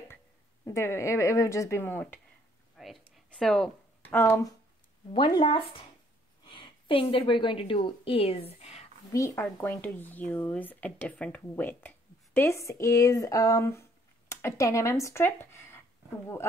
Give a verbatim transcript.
there it, it will just be moot. Right. So um, one last thing that we're going to do is we are going to use a different width. This is um, a ten millimeter strip.